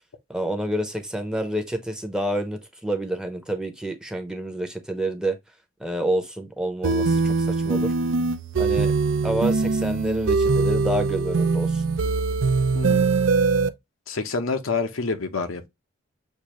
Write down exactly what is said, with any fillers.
E, ona göre seksenler reçetesi daha önde tutulabilir. Hani tabii ki şu an günümüz reçeteleri de e, olsun. Olmaması çok saçma olur. Hani ama seksenlerin reçeteleri daha göz önünde olsun. seksenler tarifiyle bir bar yap.